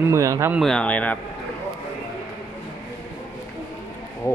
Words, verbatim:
เมืองทั้งเมืองเลยนะครับโอ้